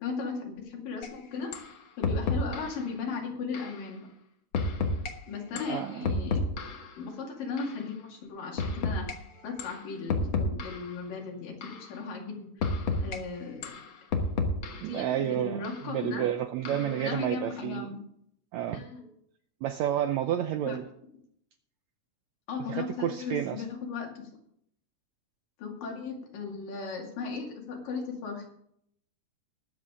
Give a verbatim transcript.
لو انت بتح- بتحب الرسم وكده فبيبقى حلو قوي عشان بيبان عليه كل الالوان بقى. بس انا اه يعني بخطط ان انا اخليه مشروع، عشان كده انا بدفع فيه ال- المبالغ دي. اكيد مش هروح اجيب آه، دي ايوه، بالرقم بال- ده بالرقم ده من غير وده ما يبقى بجنب فيه. جنب. اه، بس هو الموضوع ده حلو قوي. اه انت الموضوع خدتي بصراحة كورس حلو فين بس اصلا؟ بياخد وقت. في في قرية ال- اسمها ايه، ف- قرية الفرخ.